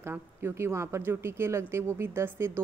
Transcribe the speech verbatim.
का, क्योंकि वहाँ पर जो टीके लगते वो भी दस से दो